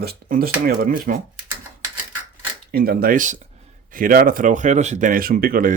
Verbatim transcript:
¿Dónde está el destornillador mismo? Intentáis girar, hacer agujeros. Si tenéis un pico le